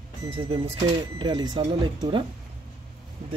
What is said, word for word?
Entonces vemos que realiza la lectura